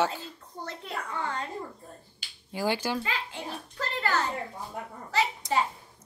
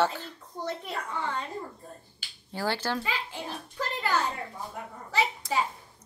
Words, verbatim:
And you click it on. You like them? And you put it on. Like that.